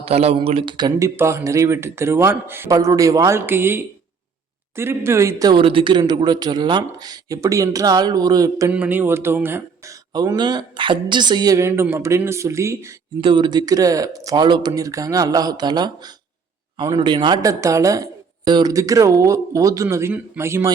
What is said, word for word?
தாலா உங்களுக்கு கண்டிப்பாக நிறைவேற்றி தருவான். பலருடைய வாழ்க்கையை திருப்பி வைத்த ஒரு திக்ர் என்று கூட சொல்லலாம். எப்படி என்றால், ஒரு பெண்மணி ஒருத்தவங்க அவங்க ஹஜ்ஜு செய்ய வேண்டும் அப்படின்னு சொல்லி இந்த ஒரு திக்ரை ஃபாலோ பண்ணியிருக்காங்க. அல்லாஹ் தாலா அவனுடைய நாட்டத்தால் ஒரு திக்ரை ஓ ஓதுனதின் மகிமா